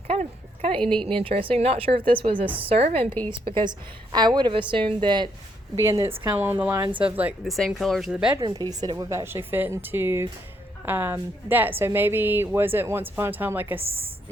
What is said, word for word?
kind of kind of neat and interesting. Not sure if this was a serving piece, because I would have assumed that, being that it's kind of along the lines of like the same colors of the bedroom piece, that it would actually fit into um, that. So maybe was it once upon a time like a